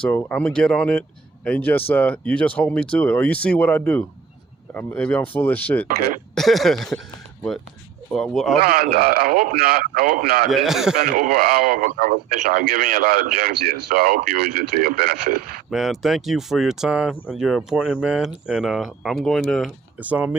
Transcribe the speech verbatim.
So I'm gonna get on it, and you just uh, you just hold me to it, or you see what I do. I'm, maybe I'm full of shit. Okay. But well, well, no, I, I hope not. I hope not. Yeah. It's been over an hour of a conversation. I'm giving you a lot of gems here, so I hope you use it to your benefit. Man, thank you for your time. You're an important man, and uh, I'm going to. It's on me.